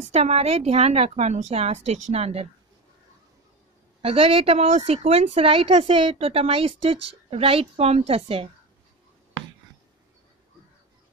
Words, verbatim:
તમારે ધ્યાન રાખવાનું છે આ સ્ટીચના અંદર. અગર એ તમારો સિક્વન્સ રાઈટ હશે તો તમારી સ્ટીચ રાઈટ ફોર્મ થશે.